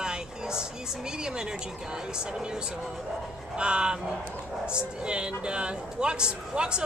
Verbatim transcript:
He's, he's a medium energy guy. He's seven years old, um, and uh, walks walks.